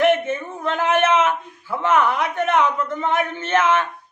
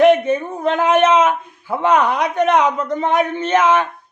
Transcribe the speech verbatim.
गेरू बनाया हवा हाथ रहा बगमार मिया